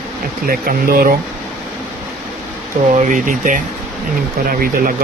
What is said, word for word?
એટલે કંદોરો. તો આવી રીતે એની ઉપર આવી રીતે લગાવ